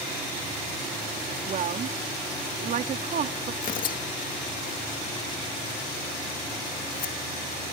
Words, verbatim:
Well, like a clock.